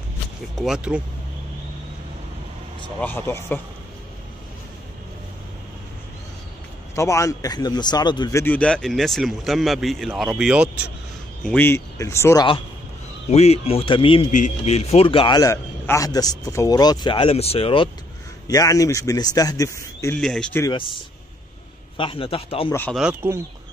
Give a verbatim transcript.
الكواترو صراحة تحفة. طبعا احنا بنستعرض في الفيديو ده الناس اللي مهتمة بالعربيات والسرعة ومهتمين بالفرجة على احدث التطورات في عالم السيارات، يعني مش بنستهدف اللي هيشتري بس. فاحنا تحت امر حضراتكم